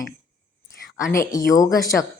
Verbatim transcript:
અને યોગ શક્તિ